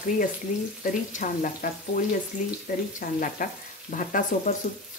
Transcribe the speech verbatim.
भाकरी असली तरी छान लागतात, पोळी असली तरी छान लागतात, भातासोबत सु